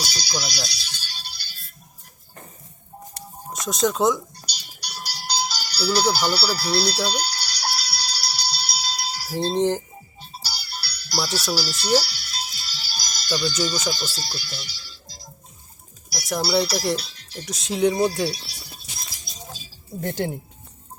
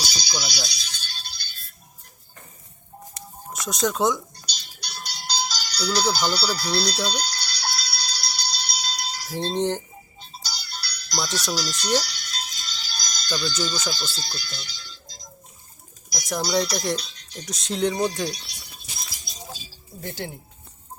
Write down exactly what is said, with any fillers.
প্রস্তুত করা যায়। সর্ষের খোল এগুলোকে ভালো করে ভেঙে নিতে হবে। ভেঙে নিয়ে মাটির সঙ্গে মিশিয়ে তারপরে জৈব সার প্রস্তুত করতে হবে। আচ্ছা, আমরা এটাকে একটু শিলের মধ্যে বেটে নিই।